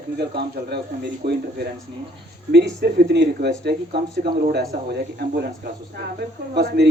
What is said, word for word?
Technical काम चल रहा है, उसमें मेरी कोई इंटरफेरेंस नहीं है। मेरी सिर्फ इतनी रिक्वेस्ट है कि कम से कम रोड ऐसा हो जाए कि एम्बुलेंस क्रॉस हो सके, बस मेरी